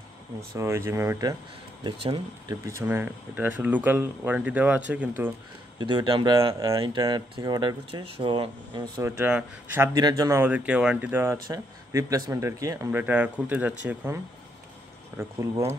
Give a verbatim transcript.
So এই যে মেমোরিটা দেখছেন, এটা পিছনে এটা আসলে লোকাল ওয়ারেন্টি দেওয়া আছে, কিন্তু যদি ওটা আমরা ইন্টারনেট থেকে অর্ডার করছি সো সো এটা সাত দিনের জন্য আমাদেরকে ওয়ারেন্টি দেওয়া আছে রিপ্লেসমেন্ট আর কি। আমরা এটা খুলতে যাচ্ছি এখন, এটা খুলবো।